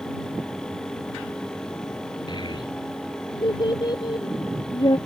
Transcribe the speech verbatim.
Yes.